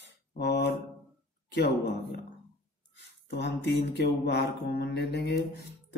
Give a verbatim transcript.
और क्यू आ गया, तो हम तीन क्यू बाहर कॉमन ले लेंगे।